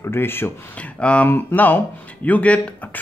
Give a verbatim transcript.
ratio. Um, now you get